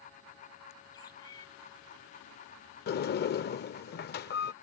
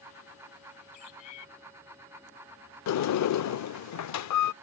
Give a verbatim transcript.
(no speech)